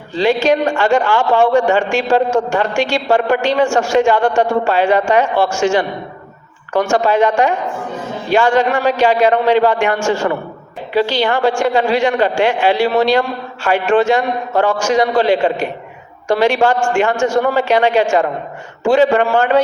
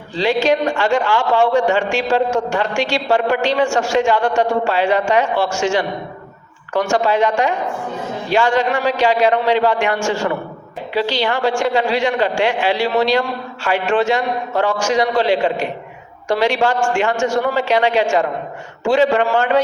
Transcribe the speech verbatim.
लेकिन अगर आप आओगे धरती पर तो धरती की परपटी में सबसे ज्यादा तत्व पाया जाता है ऑक्सीजन। कौन सा पाया जाता है? याद रखना मैं क्या कह रहा हूं, मेरी बात ध्यान से सुनो, क्योंकि यहाँ बच्चे कंफ्यूजन करते हैं एल्यूमिनियम, हाइड्रोजन और ऑक्सीजन को लेकर के। तो मेरी बात ध्यान से सुनो, मैं कहना क्या चाह रहा हूँ। पूरे ब्रह्मांड में